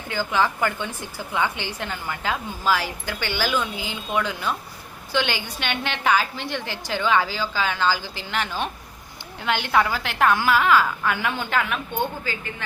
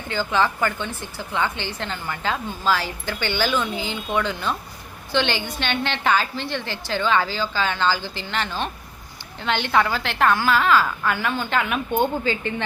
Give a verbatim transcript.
Three ఓ clock పడుకొని six ఓ clock లేసాను అనమాట. మా ఇద్దరు పిల్లలు నేను కూడాను. సో లెగిసిన వెంటనే తాటి మింజలు తెచ్చారు, అవి ఒక నాలుగు తిన్నాను. మళ్ళీ తర్వాత అయితే అమ్మ అన్నం ఉంటే అన్నం పోపు పెట్టింది